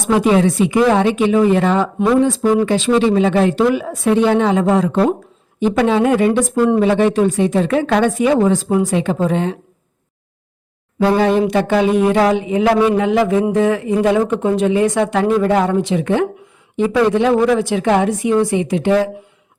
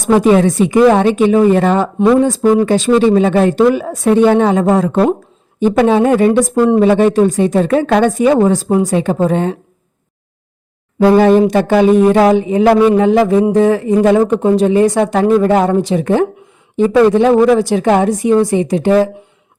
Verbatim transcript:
பாஸ்மதி அரிசிக்கு அரை கிலோ எறா, மூணு ஸ்பூன் காஷ்மீரி மிளகாய் தூள் சரியான அளவாக இருக்கும். இப்போ நான் ரெண்டு ஸ்பூன் மிளகாய் தூள் சேர்த்துருக்கேன். கடைசியாக ஒரு ஸ்பூன் சேர்க்க போகிறேன். வெங்காயம், தக்காளி, இறால் எல்லாமே நல்லா வெந்து இந்த அளவுக்கு கொஞ்சம் லேசாக தண்ணி விட ஆரம்பிச்சிருக்கு. இப்போ இதில் ஊற வச்சிருக்க அரிசியும் சேர்த்துட்டு